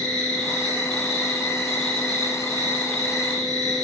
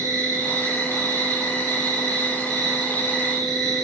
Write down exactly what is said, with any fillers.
(no speech)